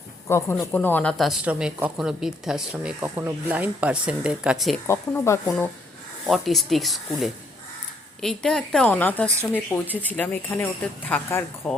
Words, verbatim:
কখনো কোনো অনাথ আশ্রমে, কখনো বৃদ্ধাশ্রমে, কখনো ব্লাইন্ড পার্সনদের কাছে, কখনো বা কোনো অটিস্টিক স্কুলে। এইটা একটা অনাথ আশ্রমে পৌঁছেছিলাম। এখানে ওদের থাকার ঘর